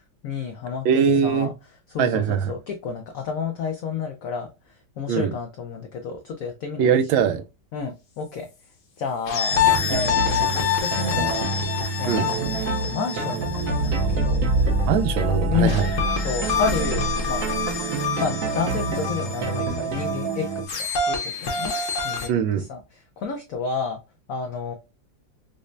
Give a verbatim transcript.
にハマっててさ、えー、そうはいはいはいはそうそうそう、結構なんか頭の体操になるから面い。う白いかん。なと思うんだけど、ちょっとやってみないやりたい。うん、OK。じゃあ、えーっと、一つ目は、うん。えーっと、マンションのことなんだけど、マンションうん、はいはい。そう、ある、まあ、まあ、男性と女性でも何でもいいから、人間 X がいるときにね、人間 うんう X ん。さん。この人は、あの、